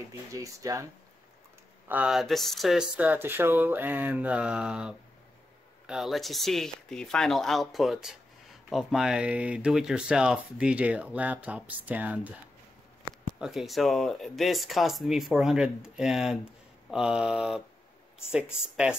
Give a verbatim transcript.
D Js dyan. Uh, this is uh, to show and uh, uh, let you see the final output of my do-it-yourself D J laptop stand. Okay, so this cost me four hundred six pesos.